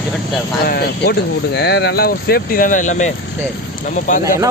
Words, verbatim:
போட்டுங்க போட்டுங்க நல்லா ஒரு சேஃப்டி தானே எல்லாமே. சரி நம்ம பார்த்து